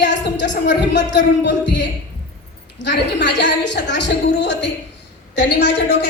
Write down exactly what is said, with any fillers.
आज तुमच्या समोर हिम्मत करून बोलतीये, कारण की माझ्या आयुष्यात असे गुरु होते, त्यांनी माझ्या डोक्यात